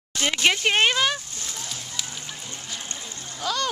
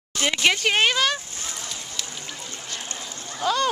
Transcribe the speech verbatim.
Did it get you, Ava? Oh.